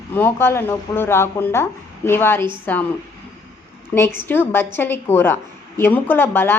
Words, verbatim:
మోకాల నొప్పులు రాకుండా నివారిస్తాము. నెక్స్ట్ బచ్చలి కూర. ఎముకల బలా